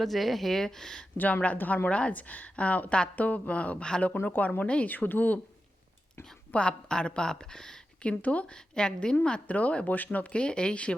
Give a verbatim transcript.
যে হে যমরা ধর্মরাজ, তার তো ভালো কোনো কর্ম নেই, শুধু পাপ আর পাপ, কিন্তু একদিন মাত্র বৈষ্ণবকে এই শিব